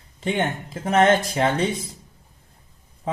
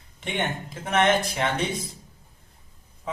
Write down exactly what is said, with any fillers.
ठीक है, कितना आया छियालीस